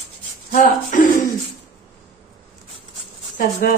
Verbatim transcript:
सगळं